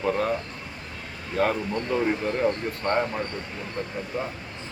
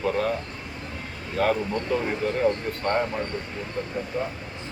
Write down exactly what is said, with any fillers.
ಪರ ಯಾರು ನೊಂದವರಿದ್ದಾರೆ ಅವರಿಗೆ ಸಹಾಯ ಮಾಡಬೇಕು ಅಂತಕ್ಕಂಥ